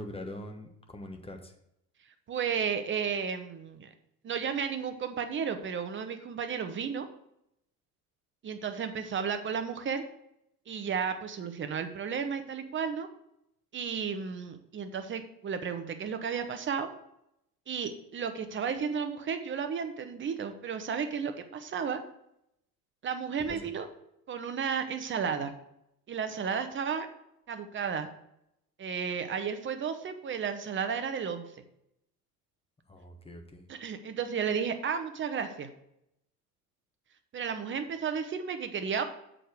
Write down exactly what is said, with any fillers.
lograron comunicarse? Pues eh, no llamé a ningún compañero, pero uno de mis compañeros vino y entonces empezó a hablar con la mujer y ya pues solucionó el problema y tal y cual, ¿no? Y, y entonces pues, le pregunté qué es lo que había pasado y lo que estaba diciendo la mujer yo lo había entendido, pero ¿sabe qué es lo que pasaba? La mujer ¿Qué me pasó? vino con una ensalada y la ensalada estaba caducada. Eh, ayer fue doce, pues la ensalada era del once. Ah, ok, ok. Entonces yo le dije, ah, muchas gracias. Pero la mujer empezó a decirme que quería